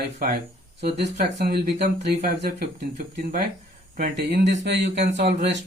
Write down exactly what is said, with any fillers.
by five. So this fraction will become three fives are fifteen. fifteen by twenty. In this way you can solve rest